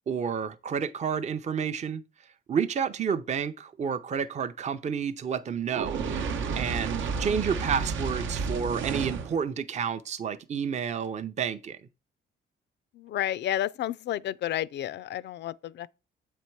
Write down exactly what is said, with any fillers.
or credit card information, reach out to your bank or credit card company to let them know. And change your passwords for any important accounts like email and banking. Right, yeah, that sounds like a good idea. I don't want them to